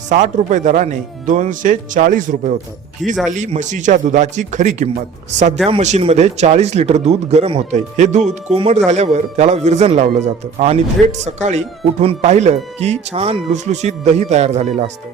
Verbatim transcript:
साठ रुपये दराने दोनशे चाळीस रुपये होतात। ही झाली म्हशीच्या दुधाची खरी किंमत। सध्या मशीनमध्ये चाळीस लिटर दूध गरम होतंय। हे दूध कोमट झाल्यावर त्याला विरजण लावलं जातं आणि थेट सकाळी उठून पाहिलं की छान लुसलुशीत दही तयार झालेलं असतं।